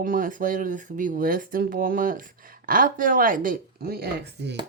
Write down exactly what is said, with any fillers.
months later, this could be less than four months. I feel like they, let me ask you,